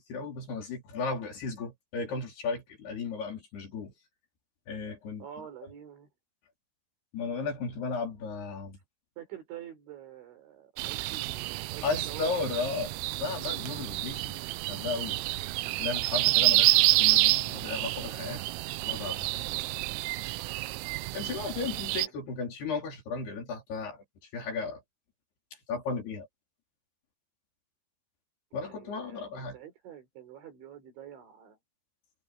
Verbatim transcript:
كتير قوي بسمع مزيكا، كنت بلعب اسيس جو، كاونتر سترايك القديمه بقى، مش مش جو. آه، كنت اه القديمة دي. ما انا كنت بلعب آه، فاكر طيب آه، ايس ايس تاور. تاور. اه لا بقى جو لوكيشن ده قوي، لعبة حرب كده ملهاش ستين ولا علاقه بالحياه. وضع كانش بقى فاهم في تيك توك، ما كانش في موقع شطرنج اللي انت هتع- ما كانش في حاجه تعرف فن بيها، وانا كنت كان بلعب اي كان حاجه. ساعتها كان الواحد بيقعد يضيع